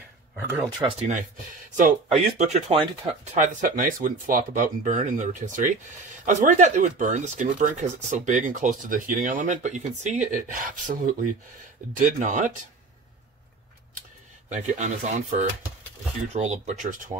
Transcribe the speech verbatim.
Our good old trusty knife. So I used butcher twine to tie this up nice, wouldn't flop about and burn in the rotisserie. I was worried that it would burn, the skin would burn because it's so big and close to the heating element, but you can see it absolutely did not. Thank you, Amazon, for a huge roll of butcher's twine.